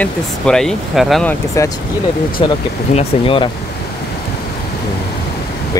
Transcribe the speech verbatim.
Por ahí, agarrando aunque sea chiquillo, le dije Chelo que pues una señora pues